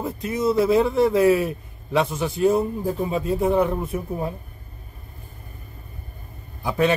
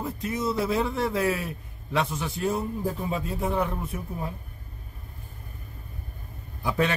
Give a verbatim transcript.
Vestido de verde de la Asociación de Combatientes de la Revolución Cubana. Apenas